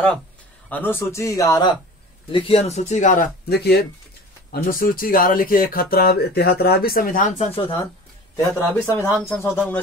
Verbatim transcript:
अनुसूची ग्यारह लिखिए, अनुसूची ग्यारह देखिए, अनुसूची ग्यारह लिखिए, तिहत्तरवीं संविधान संशोधन, तिहत्तरवीं संविधान संशोधन